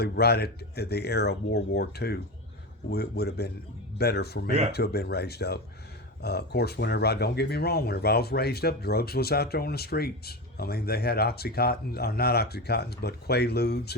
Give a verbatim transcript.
Right at, at the era of World War Two would, would have been better for me yeah. to have been raised up. Uh, of course, whenever I, don't get me wrong, whenever I was raised up, drugs was out there on the streets. I mean, they had Oxycontins, or not Oxycontins, but Quaaludes